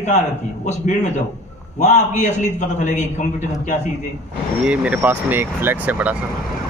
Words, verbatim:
कहाँ रहती है, उस भीड़ में जाओ, वहाँ आपकी असली पता चलेगी कंपटीशन क्या चीज़ है। ये मेरे पास में एक फ्लैक्स है बड़ा सा।